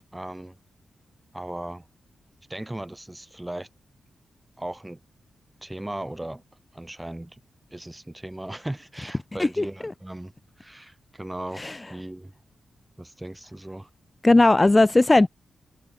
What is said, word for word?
Ähm, aber ich denke mal, das ist vielleicht auch ein Thema oder anscheinend ist es ein Thema bei dir. Ähm, genau, wie, was denkst du so? Genau, also es ist ein